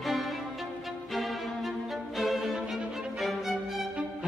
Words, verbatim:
(no speech)